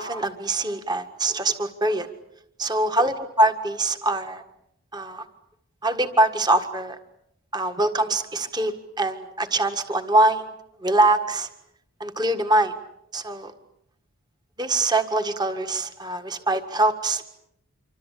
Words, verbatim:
often a busy and stressful period. So holiday parties are uh, holiday parties offer uh, welcomes escape and a chance to unwind, relax, and clear the mind. So this psychological res- uh, respite helps